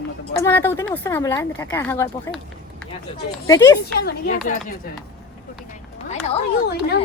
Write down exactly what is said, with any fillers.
मलाई त उतै नै कस्तो राम्रो लाग्यो नि त ठ्याक्कै आँखा गए पखै भेटिस